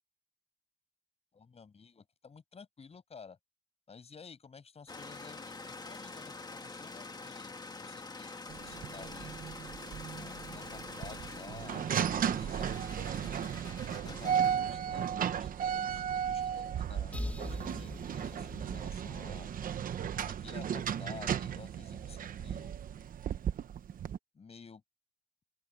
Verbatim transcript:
Ô, meu amigo, aqui tá muito tranquilo, cara. Mas e aí, como é que estão as coisas aí? Faz tempo que eu não te falo, né? Você que você tá aí na faculdade já, e tá estudando pra caramba. Como é que tá as coisas aí? Tô estudando pra caramba, mas assim, meio